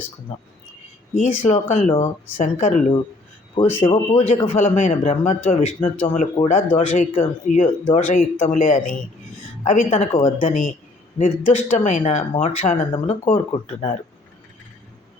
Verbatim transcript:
చేసుకుందాం. ఈ శ్లోకంలో శంకరులు శివ పూజకు ఫలమైన బ్రహ్మత్వ విష్ణుత్వములు కూడా దోషయుక్త దోషయుక్తములే అని, అవి తనకు వద్దని నిర్దుష్టమైన మోక్షానందమును కోరుకుంటున్నారు.